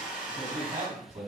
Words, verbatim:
Because we have